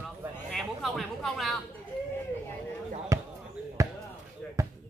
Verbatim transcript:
Nè muốn không nè, muốn không nào.